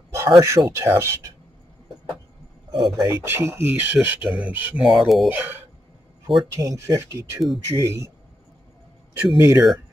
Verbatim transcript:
partial test of a T E Systems model fourteen fifty-two G two meter